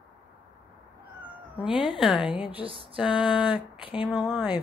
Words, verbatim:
Yeah, you just uh, came alive.